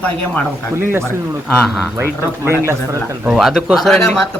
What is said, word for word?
ಅದಕ್ಕೋಸ್ಕರ